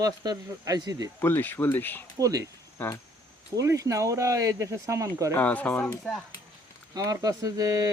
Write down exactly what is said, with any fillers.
বস্তার আইসি দে police police police হ্যাঁ police না ওরা এই দেশে সামান করে হ্যাঁ সামান আমার কাছে যে